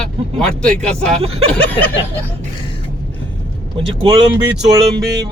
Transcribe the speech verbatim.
वाटतंय कसा म्हणजे कोळंबी चोळंबी